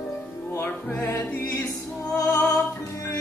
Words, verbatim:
You are ready, softly.